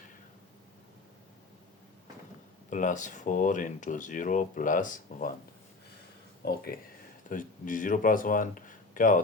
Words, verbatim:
plus four into zero plus one. Okay, तो zero plus one क्या होता है?